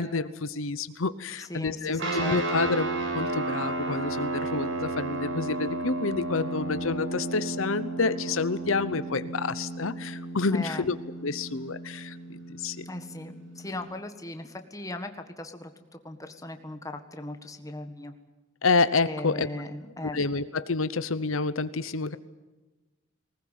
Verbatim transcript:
il nervosismo. Ad Sì, sì, esempio, sì, mio certo. padre è molto bravo quando sono nervosa a farmi innervosire di più, quindi quando ho una giornata stressante ci salutiamo e poi basta, Eh. ognuno per le sue. Quindi sì. Eh sì, sì, no, quello sì. In effetti a me capita soprattutto con persone con un carattere molto simile al mio. Eh, ecco, è quello il Ehm, eh. problema. Infatti noi ci assomigliamo tantissimo che